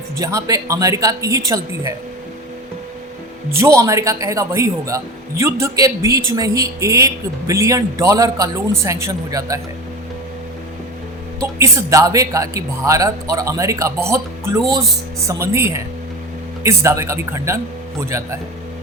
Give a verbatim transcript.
जहां पे अमेरिका की ही चलती है, जो अमेरिका कहेगा वही होगा। युद्ध के बीच में ही एक बिलियन डॉलर का लोन सैंक्शन हो जाता है। तो इस दावे का कि भारत और अमेरिका बहुत क्लोज संबंधी हैं, इस दावे का भी खंडन हो जाता है।